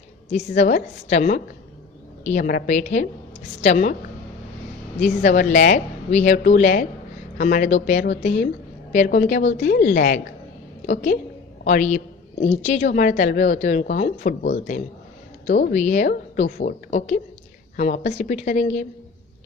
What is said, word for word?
This is our stomach, ये हमारा पेट है, stomach. This is our lag, we have to lag, हमारे दो पैर होते हैं, पैर को हम क्या बोलते हैं, लैग, ओके। और ये नीचे जो हमारे तलवे होते हैं उनको हम फुट बोलते हैं। तो we have to foot, okay. हम वापस रिपीट करेंगे,